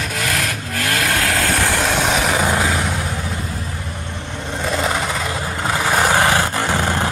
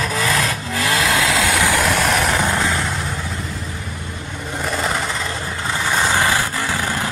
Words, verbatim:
(no speech)